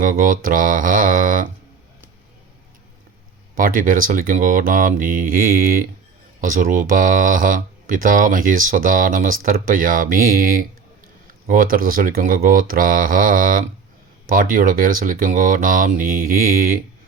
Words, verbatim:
గోత్రాః. பாட்டி பேரை சொல்லிக்கோங்கோ. நாம் நீஹி வசுரூபாः பிதாமகி ஸ்வதா நமஸ்தர்ப்பயாமி. கோத்திரத்தை சொல்லிக்கோங்க. கோத்ராஹ. பாட்டியோட பேரை சொல்லிக்கோங்க. நாம் நீஹி